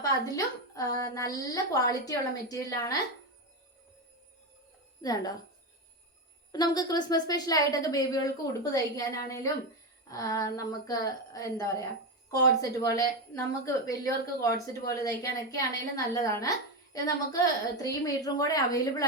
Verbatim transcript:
അപ്പം അതിലും നല്ല ക്വാളിറ്റി ഉള്ള മെറ്റീരിയലാണ്. ഇത് കണ്ടോ, നമുക്ക് ക്രിസ്മസ് സ്പെഷ്യലായിട്ടൊക്കെ ബേബികൾക്ക് ഉടുപ്പ് തയ്ക്കാനാണേലും നമുക്ക് എന്താ പറയുക കോഡ് സെറ്റ് പോലെ, നമുക്ക് വലിയവർക്ക് കോഡ് സെറ്റ് പോലെ തയ്ക്കാനൊക്കെ ആണെങ്കിലും നല്ലതാണ്. ഇത് നമുക്ക് ത്രീ മീറ്ററും കൂടെ അവൈലബിൾ